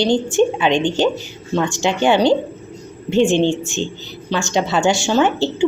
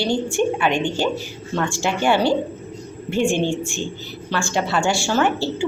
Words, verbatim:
নিচ্ছি আর এদিকে মাছটাকে আমি ভেজে নিচ্ছি। মাছটা ভাজার সময় একটু